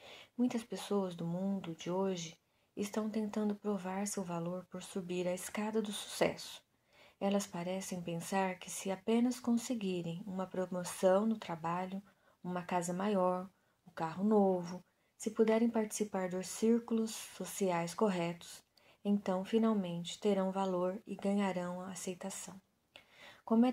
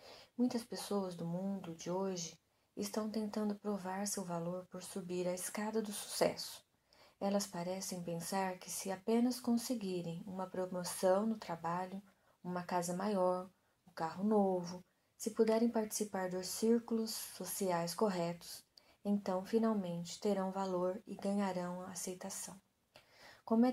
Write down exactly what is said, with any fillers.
Muitas pessoas do mundo de hoje estão tentando provar seu valor por subir a escada do sucesso. Elas parecem pensar que se apenas conseguirem uma promoção no trabalho, uma casa maior, um carro novo, se puderem participar dos círculos sociais corretos, então finalmente terão valor e ganharão a aceitação. Cometem